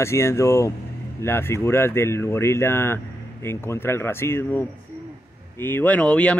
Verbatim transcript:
haciendo las figuras del gorila en contra del racismo. Y bueno, obviamente